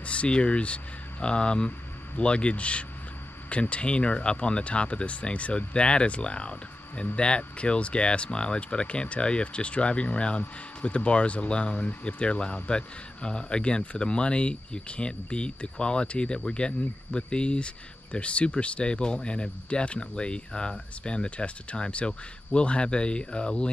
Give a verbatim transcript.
Sears um, luggage container up on the top of this thing. So that is loud and that kills gas mileage, but I can't tell you if just driving around with the bars alone if they're loud. But uh, again, for the money, you can't beat the quality that we're getting with these. They're super stable and have definitely uh, spanned the test of time. So we'll have a, a link